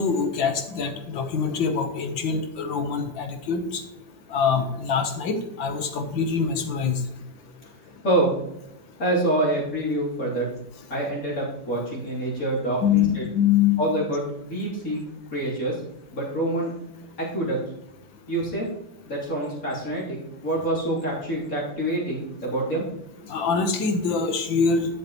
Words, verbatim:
to catch that documentary about ancient Roman etiquettes um, last night. I was completely mesmerized. Oh, I saw a preview for that. I ended up watching a nature doc instead, all about deep sea creatures, but Roman aqueducts. You say? That sounds fascinating. What was so capti- captivating about them? Uh, honestly, the sheer